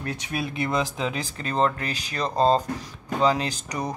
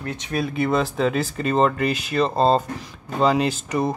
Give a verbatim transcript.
which will give us the risk reward ratio of one is to